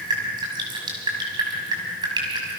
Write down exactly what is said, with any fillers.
(no speech)